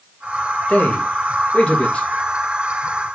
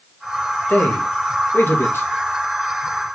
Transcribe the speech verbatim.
Hey, wait a bit.